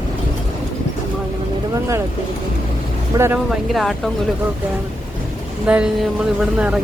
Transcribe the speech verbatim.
നമ്മളിങ്ങനെ നെടുമങ്ങാട് എത്തിയിരിക്കും. ഇവിടെ വരുമ്പോൾ ഭയങ്കര ആട്ടവും കുലുക്കമൊക്കെയാണ്. എന്തായാലും നമ്മൾ ഇവിടുന്ന് ഇറങ്ങി